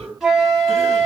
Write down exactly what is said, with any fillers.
(no speech)